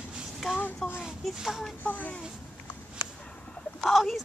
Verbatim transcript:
He's going for it. He's going for it. Oh, he's